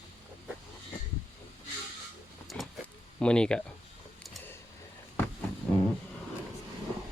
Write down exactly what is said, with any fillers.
มื้อนี้ก็